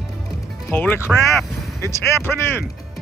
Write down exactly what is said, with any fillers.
Holy crap! It's happening!